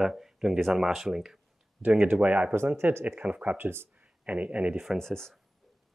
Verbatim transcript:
doing this on marshalling. Doing it the way I presented, it kind of captures any, any differences.